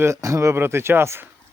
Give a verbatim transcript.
Вибрати час